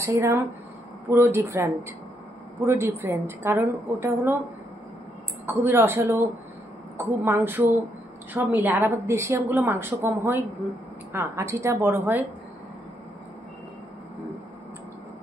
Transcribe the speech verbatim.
শ্রীরাম পুরো ডিফারেন্ট পুরো ডিফারেন্ট কারণ ওটা হলো খুবই রসালো, খুব মাংস সব মিলে। আর আবার দেশি আমগুলো মাংস কম হয়, আঠিটা বড় হয়।